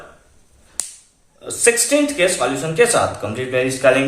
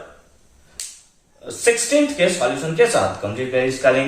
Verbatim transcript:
sixteenth case solution के छ complete pair spelling